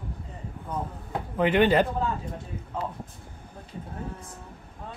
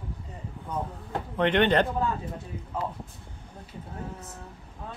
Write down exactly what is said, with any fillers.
What are you doing, Deb?